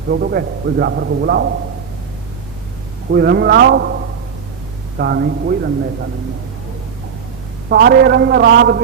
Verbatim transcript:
photo के कोई grapher को बुलाओ, कोई रंग लाओ, कहा नहीं कोई रंग ऐसा नहीं है, सारे रंग राग